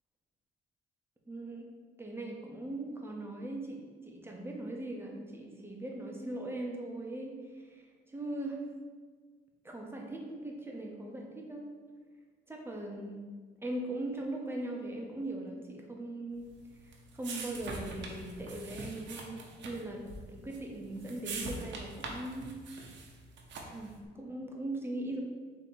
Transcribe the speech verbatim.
Ừm, cái này cũng khó nói ấy chị, chị chẳng biết nói gì cả, chị chỉ biết nói xin lỗi em thôi ấy. Chứ khó giải thích, cái chuyện này khó giải thích lắm. Chắc là em cũng trong lúc quen nhau thì em cũng hiểu là chị không không bao giờ làm điều gì tệ với em đúng không? Nên là cái quyết định dẫn đến chia tay là cũng, cũng cũng suy nghĩ